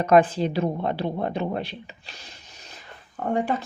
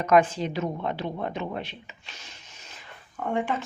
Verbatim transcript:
якась її друга, друга, друга жінка. Але так